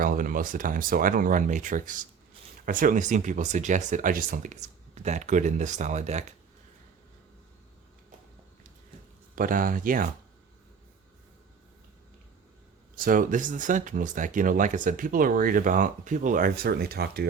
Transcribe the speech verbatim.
relevant most of the time, so I don't run Matrix. I've certainly seen people suggest it, I just don't think it's that good in this style of deck. But, uh, yeah. So, this is the Sentinels deck. You know, like I said, people are worried about... People I've certainly talked to